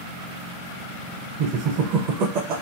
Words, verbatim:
(no speech)